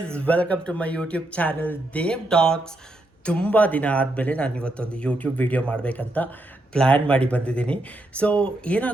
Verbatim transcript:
Welcome to my YouTube channel Dev tax. ತುಂಬ ದಿನ ಆದಮೇಲೆ ನಾನು ಇವತ್ತೊಂದು ಯೂಟ್ಯೂಬ್ ವಿಡಿಯೋ ಮಾಡಬೇಕಂತ ಪ್ಲ್ಯಾನ್ ಮಾಡಿ ಬಂದಿದ್ದೀನಿ. ಸೊ ಏನಾದರೂ